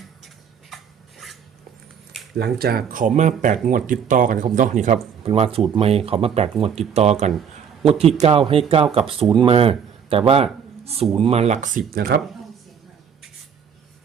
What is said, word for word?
หลังจากเขามาแปดงวดติดต่อกันครับเนาะนี่ครับเป็นว่าสูตรใหม่เขามาแปดงวดติดต่อกันงวดที่เก้าให้เก้ากับศูนย์มาแต่ว่าศูนย์มาหลักสิบนะครับ